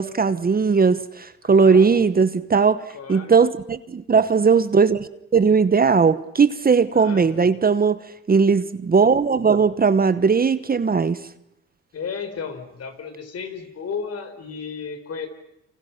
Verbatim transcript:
casinhas coloridas e tal. Então, para fazer os dois, acho que seria o ideal. O que que você recomenda? Aí estamos em Lisboa, vamos para Madrid, que mais? É, então, dá para descer em Lisboa e conhecer.